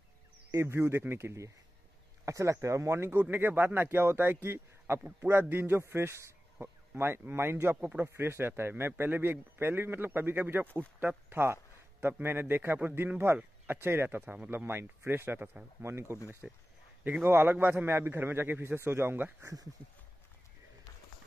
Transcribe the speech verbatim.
ये व्यू देखने के लिए अच्छा लगता है। और मॉर्निंग को उठने के बाद ना क्या होता है कि आपको पूरा दिन जो फ्रेश माइंड जो आपको पूरा फ्रेश रहता है। मैं पहले भी एक पहले भी मतलब कभी कभी जब उठता था तब मैंने देखा पूरा दिन भर अच्छा ही रहता था, मतलब माइंड फ्रेश रहता था मॉर्निंग को उठने से। लेकिन वो अलग बात है, मैं अभी घर में जाके फिर से सो जाऊँगा।